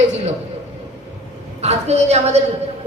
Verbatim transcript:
হয়েছিল। আজকে যদি আমাদের